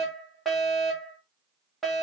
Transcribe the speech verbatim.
(no speech)